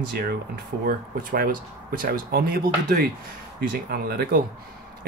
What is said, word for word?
zero and four, which I was which I was unable to do using analytical.